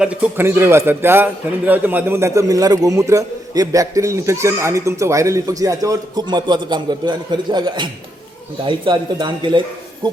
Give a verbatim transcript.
खूप खनिजद्रव्य असतात, त्या खनिजद्रव्याच्या माध्यमातून त्यांचं मिळणारं गोमूत्र हे बॅक्टेरियल इन्फेक्शन आणि तुमचं व्हायरल इन्फेक्शन याच्यावर खूप महत्त्वाचं काम करतं. आणि खरंच गाईचं आज इथं दान केलं आहे. खूप